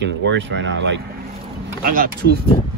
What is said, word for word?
worse right now. Like, I got tooth